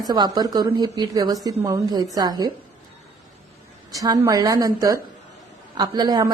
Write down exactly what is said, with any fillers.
याचा वापर करून हे पीठ व्यवस्थित मळून घ्यायचं आहे। छान मळल्यानंतर आपल्याला